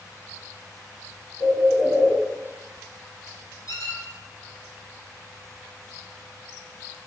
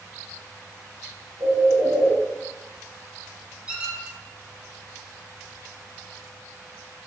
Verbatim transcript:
(no speech)